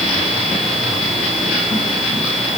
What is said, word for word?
(no speech)